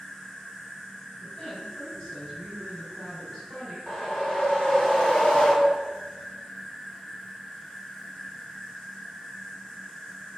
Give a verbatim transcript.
Lieutenant Kurt says we were in the crowd that was fighting.